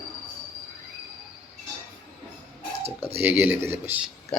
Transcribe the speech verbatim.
आता हे गेले त्याच्यापाशी.